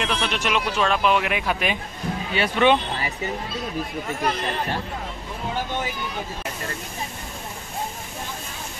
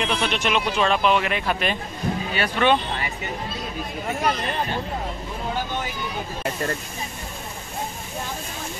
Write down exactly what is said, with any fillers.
तो सोचो चलो कुछ वड़ा पाव वगैरह ही खाते हैं। Yes bro.